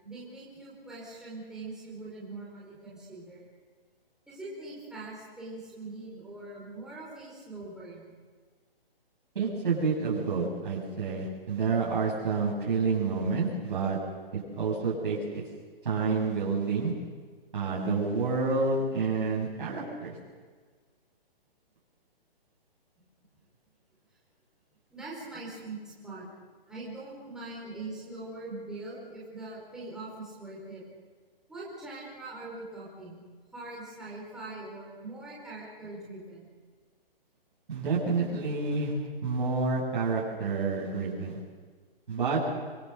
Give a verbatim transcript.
They make you question things you wouldn't normally consider. Is it a fast paced read or more of a slow burn? It's a bit of both, I'd say. There are some thrilling moments, but it also takes its time building uh, the world and characters. That's my sweet spot. I don't mind a slower build if the payoff is worth it. What genre are we talking? Hard sci fi or more character driven? Definitely more character driven. But